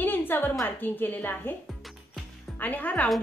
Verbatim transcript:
तीन इंचावर मार्किंग केलेलं आहे आणि हा राऊंड